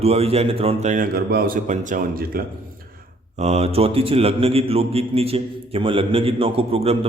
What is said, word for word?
દુ આવી જાય અને ત્રણ તાળીના ગરબા આવશે પંચાવન જેટલા. ચોથી છે લગ્નગીત લોકગીતની છે, જેમાં લગ્નગીતનો આખો પ્રોગ્રામ